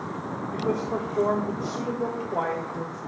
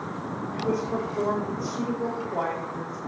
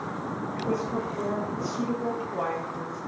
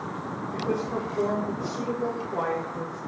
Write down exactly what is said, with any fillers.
Please perform the procedure quietly.